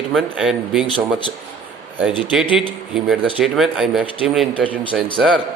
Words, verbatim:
statement, and being so much agitated, he made the statement, "I am extremely interested in science, sir.